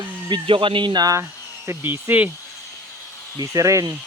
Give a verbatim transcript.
Video kanina, si busy. Busy rin.